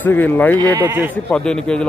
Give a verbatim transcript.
ఇవి live weight వచ్చేసి పదిహేను కేజీల